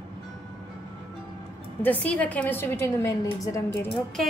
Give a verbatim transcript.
The see the chemistry between the men leads that I'm getting. Okay.